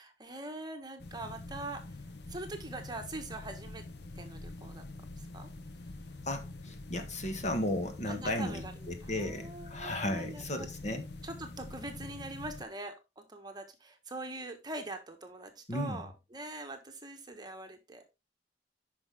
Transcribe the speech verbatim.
ええ、なんかまた、その時がじゃあスイスは初めての旅行だったんですか？あ、いや、スイスはもう何何回も行っ回も行かれててて、ああ、はい、そうじゃちょですね。ちょっと特別になりましたね、お友達そういうタイで会ったお友達うん。と、ね、またスイスで会われて。